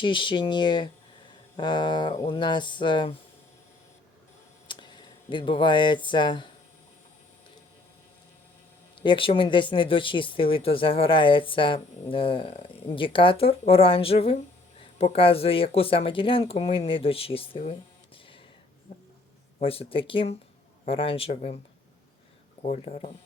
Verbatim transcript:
очищенні е, у нас е, відбувається, якщо ми десь не дочистили, то загорається е, індикатор оранжевим, показує, яку саме ділянку ми не дочистили. Ось таким оранжевим кольором.